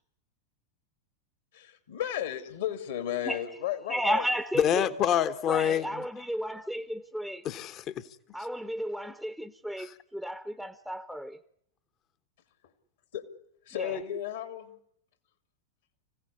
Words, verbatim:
Man, listen, man. Right, right Hey, I'm now. gonna take That you, part, Frank. I Frank. will be the one taking Trey. I will be the one taking Trey to the African safari. Say Yeah. it again, Howard.